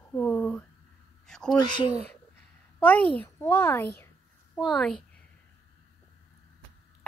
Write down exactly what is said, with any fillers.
Oh, squishy. Why? Why? Why?